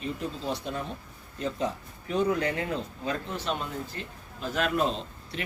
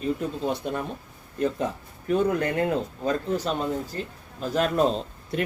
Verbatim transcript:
యూట్యూబ్కి వస్తున్నాము. ఈ యొక్క ప్యూర్ లెనిన్ వర్క్కు సంబంధించి బజార్లో త్రీ